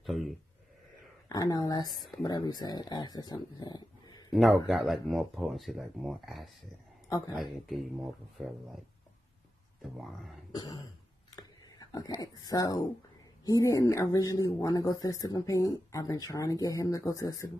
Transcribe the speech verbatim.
So you. I know, that's whatever you said, acid, something said. No, got like more potency, like more acid. Okay. I can give you more of a feel like the wine. Okay, so he didn't originally want to go to the sipping paint. I've been trying to get him to go to the sipping